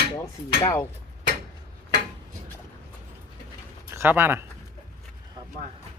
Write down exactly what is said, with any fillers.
สองสี่เก้าครับมาน่ะครับมา